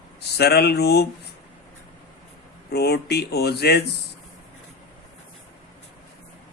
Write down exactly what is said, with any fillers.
सरल रूप प्रोटिओजेज